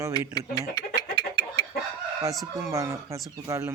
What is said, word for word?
Wait இருக்குங்க. பசுப்பும்பாங்க, பசுப்பு காலில்